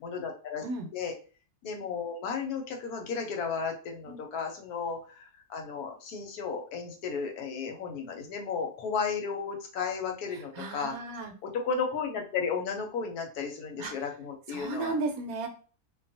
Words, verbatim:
ものだったらしくうん。て、でも周りのお客がゲラゲラ笑ってるのとか、その、あの、新書を演じてる、えー本人がですね、もう声色を使い分けるのとか、ああ、男の声になったり、女の声になったりするんですよ、落語っていうのは。そうなんですね。